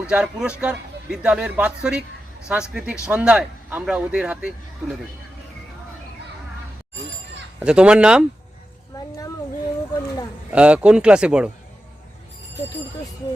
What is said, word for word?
যার পুরস্কার বিদ্যালয়ের বাৎসরিক সাংস্কৃতিক সন্ধ্যায় আমরা ওদের হাতে তুলে দেব। আচ্ছা, তোমার নাম? আমার নাম অভিনব কন্যা। কোন ক্লাসে পড়ো? চতুর্থ শ্রেণী।